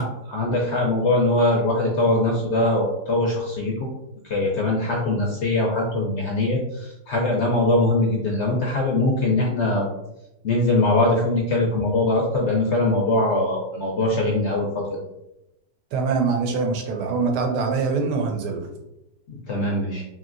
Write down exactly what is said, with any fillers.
عندك حق، موضوع ان هو الواحد يطور نفسه ده ويطور شخصيته، ك- كمان حالته النفسيه وحالته المهنيه. حاجه ده موضوع مهم جدا. لو انت حابب ممكن ان احنا ننزل مع بعض في يوم نتكلم في الموضوع ده اكتر، لانه فعلا موضوع موضوع شاغلني قوي الفتره دي. تمام، ما عنديش اي مشكله، اول ما تعدي عليا بينا وهنزل. تمام، ماشي.